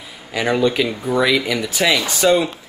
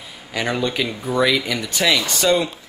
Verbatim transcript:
and are looking great in the tank. So